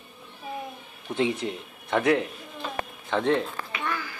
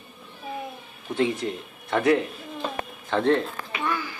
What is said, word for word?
네. 고쟁이지? 자제? 네. 자제?